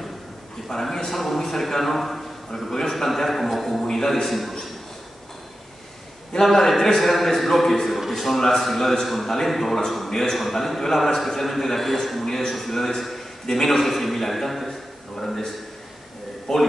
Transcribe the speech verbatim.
que para mí es algo muy cercano a lo que podríamos plantear como comunidades inclusivas. Él habla de tres grandes bloques de lo que son las ciudades con talento o las comunidades con talento. Él habla especialmente de aquellas comunidades o ciudades de menos de cien mil habitantes, los grandes eh, polis